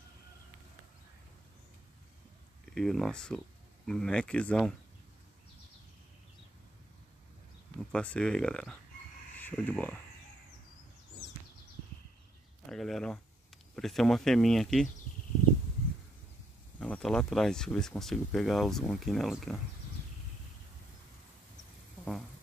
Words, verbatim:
E o nosso Maczão no passeio aí, galera. Show de bola. Aí, galera, ó, apareceu uma fêmea aqui. Ela tá lá atrás. Deixa eu ver se consigo pegar o zoom aqui nela aqui, ó. Ó.